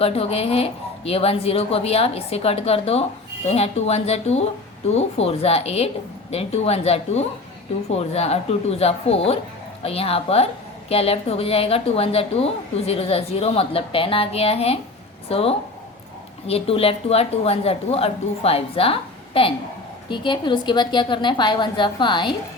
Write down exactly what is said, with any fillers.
Cut हो गए हैं। ये वन ज़ीरो को भी आप इससे कट कर दो, तो यहाँ टू वन ज़ा टू, टू फोर ज़ा एट, देन टू वन ज़ा टू, टू फोर ज़ा टू टू ज़ा फोर, और यहाँ पर क्या लेफ्ट हो जाएगा, टू वन ज़ा टू, टू ज़ीरो ज़ा ज़ीरो, मतलब टेन आ गया है। सो so, ये टू लेफ्ट हुआ, टू वन ज़ा टू और टू फाइव ज़ा टेन। ठीक है, फिर उसके बाद क्या करना है, फाइव वन ज़ा फाइव,